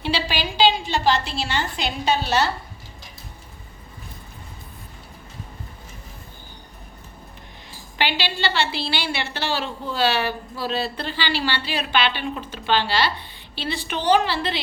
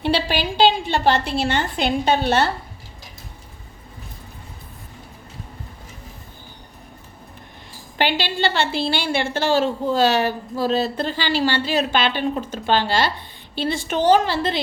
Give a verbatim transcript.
இந்த பெண்டன்ட்ல பாத்தீங்கன்னா சென்டர்ல பெண்டன்ட்ல பாத்தீங்கன்னா இந்த இடத்துல ஒரு ஒரு திருகாணி மாதிரி ஒரு பேட்டர்ன் கொடுத்திருப்பாங்க. இந்த ஸ்டோன் வந்து